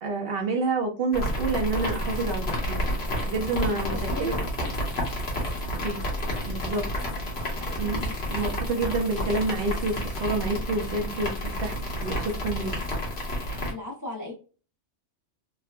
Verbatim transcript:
آآ أعملها وأكون مسؤولة إن أنا أحافظ على المحيط بدون مشاكل. إمم، بالضبط. إمم، مبسوطة جدًا بالكلام معاكِ وفضفضة معاكِ وبجد ارتحت، شكرًا ليكِ. العفو على إيه؟